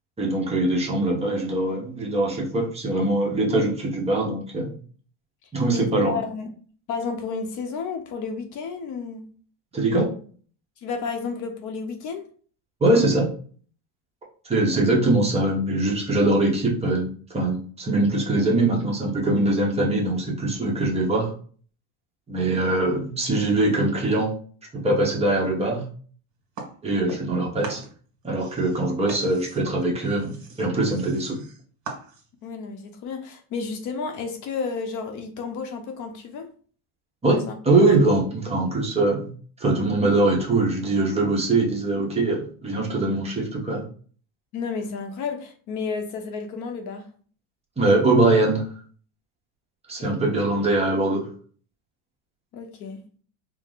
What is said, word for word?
Et donc, heu, il y a des chambres là-bas et je dors, heu, je dors à chaque fois, puis c'est vraiment, heu, l'étage au-dessus du bar donc heu, donc Mais c'est tu pas loin. vas par par exemple pour une saison ou pour les week-ends ou? Tu as dit quoi? Tu y vas par exemple pour les week-ends? Ouais, c'est ça. C'est c'est exactement ça, mais juste que j'adore l'équipe, heu, enfin, c'est même plus que des amis maintenant, c'est un peu comme une deuxième famille, donc c'est plus eux que je vais voir. Mais heu, si j'y vais comme client, je peux pas passer derrière le bar et heu, je suis dans leurs pattes. Alors que quand je bosse, heu, je peux être avec eux et en plus ça me fait des sous. Ouais, non, mais c'est trop bien. Mais justement, est-ce que, heu, genre, ils t'embauchent un peu quand tu veux? Ouais, Ou c'est un ah peu oui, oui, compliqué? ben, enfin en plus, heu, enfin tout le monde m'adore et tout, je lui dis: «Je veux bosser», ils disent: «Heu, OK, heu, viens, je te donne mon shift ou quoi». Non, mais c'est incroyable. Mais heu, ça s'appelle comment le bar? Heu, O'Brien, c'est un pub irlandais à Bordeaux. OK.